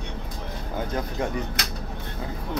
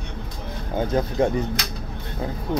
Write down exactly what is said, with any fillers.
I just forgot this. Oh, cool.